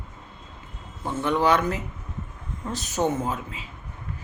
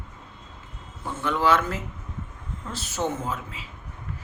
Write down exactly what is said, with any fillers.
मंगलवार में और सोमवार में।